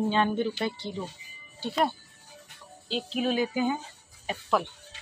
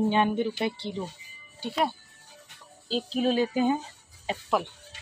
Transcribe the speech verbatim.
निन्यानवे रुपये किलो। ठीक है, एक किलो लेते हैं एप्पल।